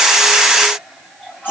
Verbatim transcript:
(no speech)